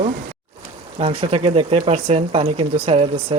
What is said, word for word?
মাংস থেকে দেখতেই পারছেন পানি কিন্তু ছেড়ে দিচ্ছে।